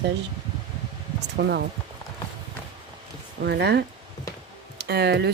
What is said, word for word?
C'est trop marrant. Voilà. Euh, le